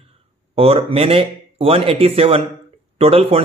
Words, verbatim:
और मैंने one eighty seven total font